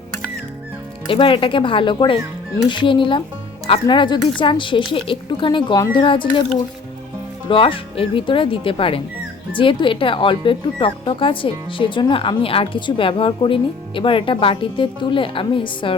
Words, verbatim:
এবার এটাকে ভালো করে মিশিয়ে নিলাম। আপনারা যদি চান শেষে একটুখানি গন্ধরাজ লেবুর রস এর ভিতরে দিতে পারেন। যেহেতু এটা অল্প একটু টকটক আছে সেজন্য আমি আর কিছু ব্যবহার করিনি। এবার এটা বাটিতে তুলে আমি সার্ভ